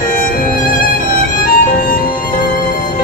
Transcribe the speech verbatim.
(no speech)